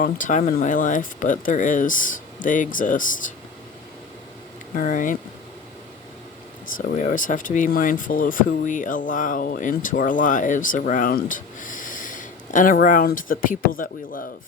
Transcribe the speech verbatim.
long time in my life, but there is. They exist. Alright? So we always have to be mindful of who we allow into our lives around and around the people that we love.